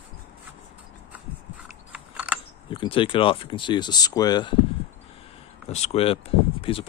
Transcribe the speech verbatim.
You can take it off. You can see it's a square, a square piece of